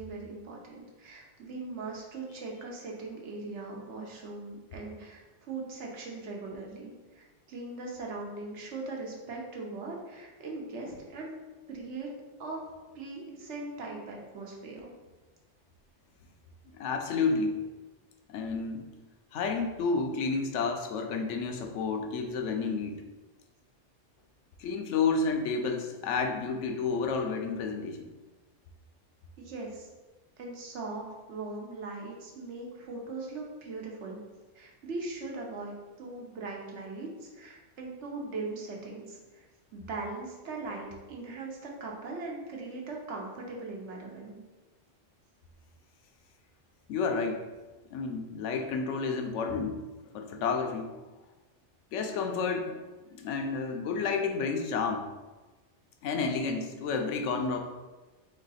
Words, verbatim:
very important. We must to check a sitting area, washroom, and food section regularly. Clean the surroundings, show the respect toward in guest, and create a pleasant type atmosphere. Absolutely. And hiring two cleaning staffs for continuous support keeps the venue neat. Clean floors and tables add beauty to overall wedding presentation. Yes, and soft, warm lights make photos look beautiful. We should avoid too bright lights and too dim settings. Balance the light, enhance the couple, and create a comfortable environment. You are right. I mean, light control is important for photography. Guest comfort and uh, good lighting brings charm and elegance to every corner of